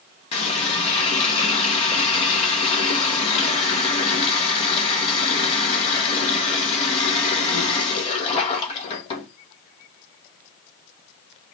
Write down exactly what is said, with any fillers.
(no speech)